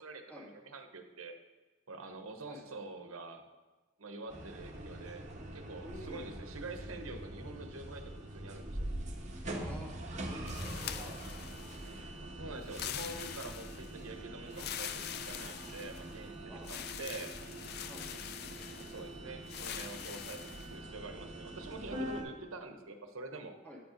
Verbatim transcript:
ーストラリアとか南半球って、ほら、あの、オゾン層が、まあ、弱ってる影響で、結構すごいんですね。紫外線量が日本のじゅうばいとか普通にあるんですよ。そうなんですよ。日本から持ってきた日焼け止めとかじゃないので、まあ、現地で買って、そうですね、その辺を搭載する必要がありますね。私も日焼け止め塗ってたんですけど、やっぱそれでも、はい、